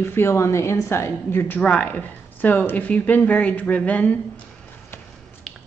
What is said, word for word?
you feel on the inside, your drive. So if you've been very driven,